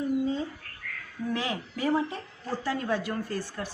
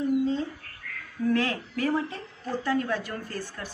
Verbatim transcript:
ને મેં મેં માટે પોતાની બાજુ ફેસ કરશે.